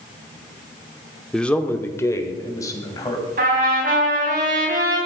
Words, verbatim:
It is only the gay and innocent at heart.